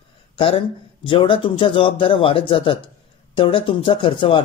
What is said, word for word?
कारण जेवढा तुमच्या जबाबदाऱ्या वाढत जातात तेवढा तुमचा खर्च वाढत